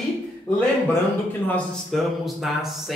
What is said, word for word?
E lembrando que nós estamos na